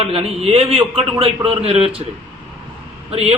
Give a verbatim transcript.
కానీ ఏవి ఒక్కటి కూడా ఇప్పటివరకు నెరవేర్చలేదు. మరి